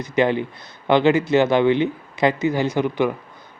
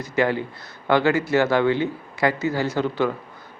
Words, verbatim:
जिथे आली. आघाडीत लीला दावेली, ख्याती झाली सर्वत्र.